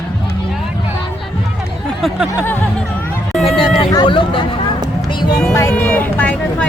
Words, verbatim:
ไปเดินไปดูลูกเดินตีวงไปตีวงไปค่อย